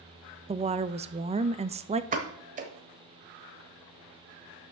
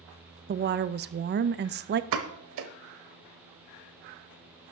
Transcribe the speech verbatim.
The water was warm and slightly